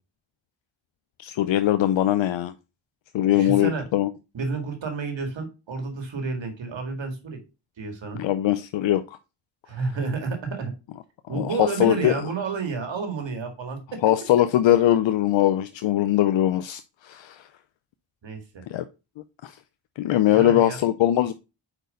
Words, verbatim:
Suriyelilerden bana ne ya? Suriye Cumhuriyeti Düşünsene falan. birini kurtarmaya gidiyorsun. Orada da Suriyeli denk geliyor. Abi ben Suriye diyor sana. Abi ben Suriye yok. Bu, bu olabilir ya. Hastalıklı Bunu alın ya. Alın bunu ya falan. hastalıklı der öldürürüm abi. Hiç umurumda bile olmaz. Neyse. Ya bilmiyorum ya, öyle Sana bir ne ya? hastalık olmaz.